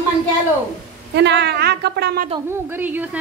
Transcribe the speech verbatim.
મને ચાલો એને આ કપડામાં તો હું ગરી ગયું છે